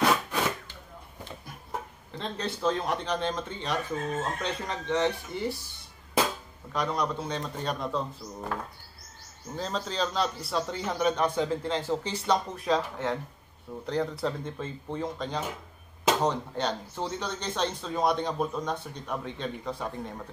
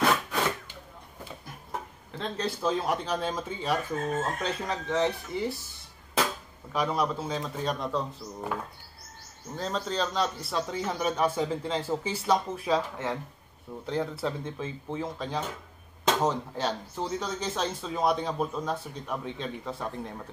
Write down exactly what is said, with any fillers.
And then guys, ito yung ating uh, NEMA three R. So, ang presyo na guys is, magkano nga ba itong NEMA three R na to? So, yung NEMA three R natin is uh, three hundred seventy-nine. So, case lang po siya. Ayan. So, three hundred seventy po, po yung kanyang kahon. Ayan. So, dito guys, i-install yung ating uh, bolt-on na circuit breaker dito sa ating NEMA three R.